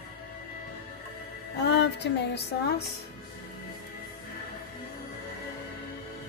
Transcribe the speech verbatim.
I love tomato sauce.